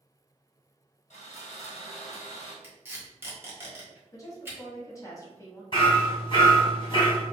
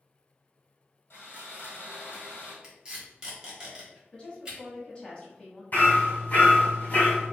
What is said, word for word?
But just before the catastrophe, one